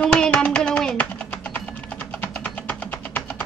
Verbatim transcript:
win. I'm gonna win.